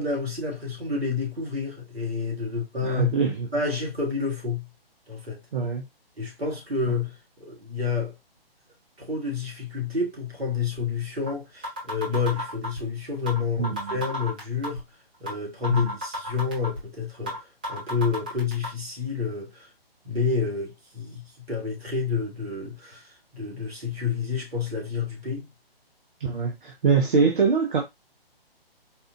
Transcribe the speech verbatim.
On a aussi l'impression de les découvrir et de ne pas pas agir comme il le faut, en fait. Ouais. Et je pense que, heu, il y a trop de difficultés pour prendre des solutions, heu, molles. Il faut des solutions vraiment Mmh. fermes, dures, heu, prendre des décisions, heu, peut-être, heu, un peu un peu difficiles, heu, mais heu, qui qui permettraient de de de de sécuriser, je pense, l'avenir du pays. Ouais. Mais c'est étonnant quand